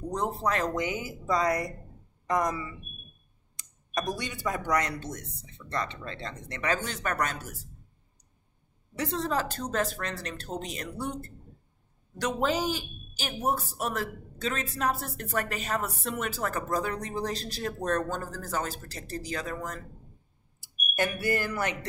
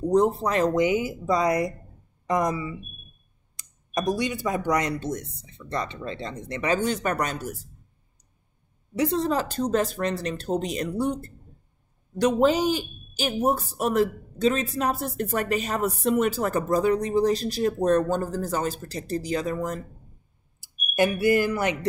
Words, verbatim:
Will Fly Away by, um, I believe it's by Brian Bliss. I forgot to write down his name, but I believe it's by Brian Bliss. This is about two best friends named Toby and Luke. The way it looks on the Goodreads synopsis, it's like they have a similar to like a brotherly relationship where one of them has always protected the other one. And then like